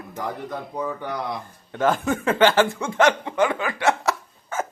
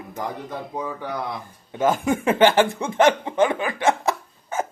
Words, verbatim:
রাজুদার পরোটা রাজুদার পরোটা